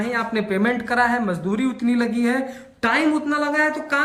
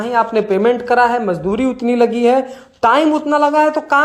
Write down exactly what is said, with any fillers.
आपने पेमेंट करा है, मजदूरी उतनी लगी है, टाइम उतना लगा है, तो काम